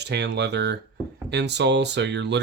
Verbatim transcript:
tan leather insole, so you're literally